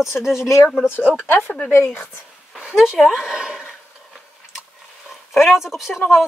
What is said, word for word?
Dat ze dus leert, maar dat ze ook even beweegt. Dus ja. Verder had ik op zich nog wel wat